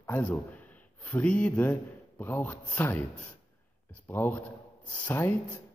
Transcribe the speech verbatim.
Also, Friede braucht Zeit. Es braucht Zeit